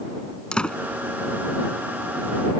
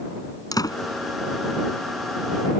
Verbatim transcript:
(no speech)